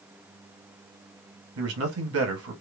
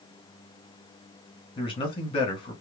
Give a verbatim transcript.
There is nothing better for